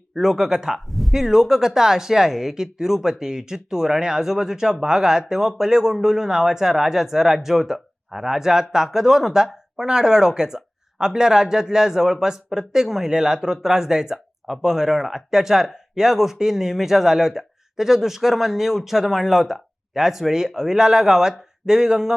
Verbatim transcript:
लोककथा। ही लोककथा अशी आहे की तिरुपती, चित्तूर आणि आजूबाजूच्या भागात तेव्हा पलेगोंडोलू नावाच्या राजाचं राज्य होतं। हा राजा ताकदवान होता पण आडव्या डोक्याचा। आपल्या राज्यातल्या जवळपास प्रत्येक महिलेला तो त्रास द्यायचा। अपहरण, अत्याचार या गोष्टी नेहमीच्या झाल्या होत्या। त्याच्या दुष्कर्मांनी उच्छाद मांडला होता। त्याच वेळी अविलाला गावात देवी गंगा